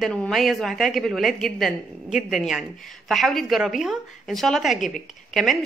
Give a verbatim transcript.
جدا ومميز وهتعجب الولاد جدا جدا يعني، فحاولي تجربيها ان شاء الله تعجبك كمان.